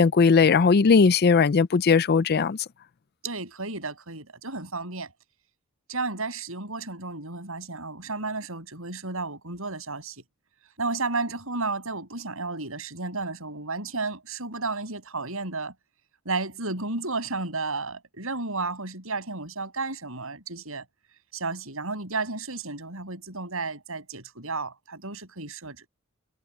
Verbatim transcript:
归类，然后另一些软件不接收这样子。对，可以的可以的，就很方便。这样你在使用过程中，你就会发现啊，我上班的时候只会收到我工作的消息，那我下班之后呢，在我不想要理的时间段的时候，我完全收不到那些讨厌的来自工作上的任务啊，或是第二天我需要干什么这些消息，然后你第二天睡醒之后，它会自动再再解除掉，它都是可以设置。